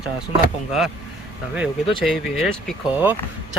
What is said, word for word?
자, 수납 공간. 그다음에 여기도 제이비엘 스피커. 자,